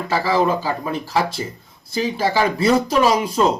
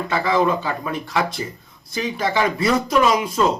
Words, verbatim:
টাকা ওরা কাটমানি খাচ্ছে, সেই টাকার বৃহত্তর অংশ